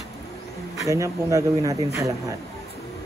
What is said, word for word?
Ganyan po gagawin natin sa lahat.